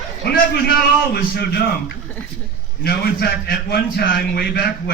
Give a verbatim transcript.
Well, Ned was not always so dumb. You know, in fact, at one time, way back when,